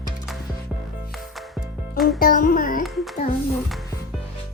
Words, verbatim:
Toma, toma.